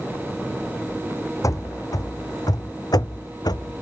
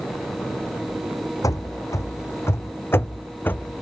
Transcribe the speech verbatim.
(no speech)